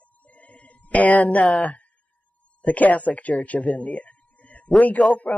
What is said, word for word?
and uh, the Catholic Church of India. We go from